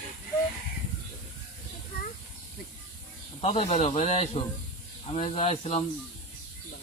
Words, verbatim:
তাড়াতাড়ি বেরো বেড়ে আইসো। আমি আইছিলাম